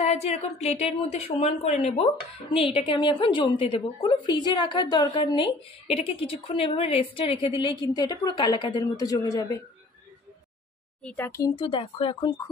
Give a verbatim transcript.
সাহায্যে এরকম প্লেটের মধ্যে সমান করে নেব, নিয়ে এটাকে আমি এখন জমতে দেবো। কোনো ফ্রিজে রাখার দরকার নেই, এটাকে কিছুক্ষণ এভাবে রেস্টে রেখে দিলেই কিন্তু এটা পুরো কালাকাঁদের মতো জমে যাবে। এটা কিন্তু দেখো এখন খুব